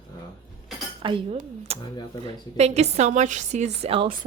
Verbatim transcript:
Uh, Ayun. Thank you so much, Sis Elsa.